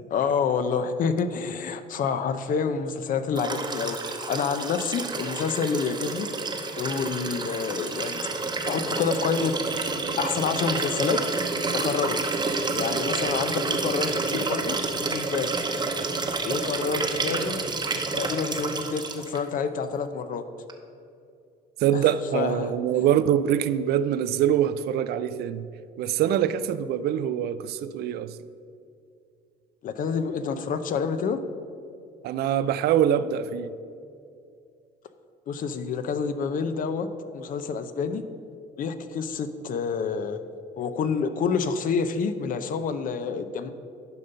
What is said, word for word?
اه والله. فحرفيا من المسلسلات اللي عجبتني قوي. انا عن نفسي المسلسل اللي بيعجبني وال يعني احطه كده في قائمة احسن عشر مسلسلات اتفرجت. يعني مثلا عندك اتفرجت بريكنج باد، واتفرجت تقريبا زي ما كنت اتفرجت عليه بتاع ثلاث مرات. تصدق ف آه، انا برضه بريكنج باد منزله وهتفرج عليه تاني. بس انا لا كاسا دو بابيل هو قصته ايه اصلا؟ لكن انت انت ما اتفرجتش عليه قبل كده؟ انا بحاول ابدا فيه. بص يا سيدي، لا كازا دي بابيل دوت مسلسل اسباني بيحكي قصة. آه، هو كل كل شخصية فيه من العصابة اللي